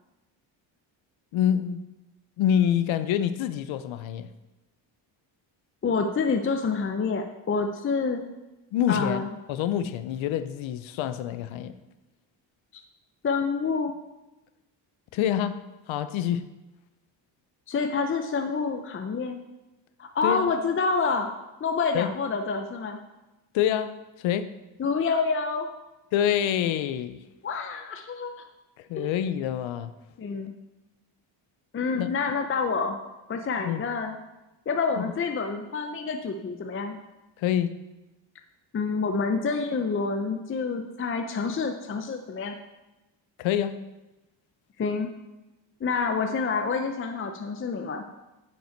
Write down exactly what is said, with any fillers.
嗯，你感觉你自己做什么行业？我自己做什么行业？我是目前，我呃说目前，你觉得你自己算是哪个行业？生物，对呀，好，继续。所以它是生物行业。对呀，哦，我知道了，诺贝尔奖获谁？得者是吗？对呀，谁？屠呦呦。对，可以的嘛？嗯嗯，那那那到我，我想一个，嗯要不然我们这嗯，一轮换另一个主题怎么样？可以。嗯，我们这一轮就猜城市，城市怎么样？可以啊。行，那我先来，我已经想好城市名了。